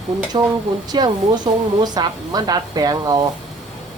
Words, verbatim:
กุนชงกุนเชียงหมูทรงหมูสับมาดัดแปลงเอา